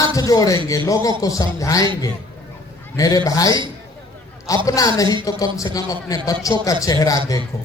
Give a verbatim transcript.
हाथ जोड़ेंगे, लोगों को समझाएंगे, मेरे भाई अपना नहीं तो कम से कम अपने बच्चों का चेहरा देखो।